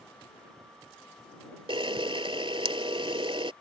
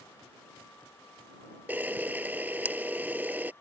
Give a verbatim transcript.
(no speech)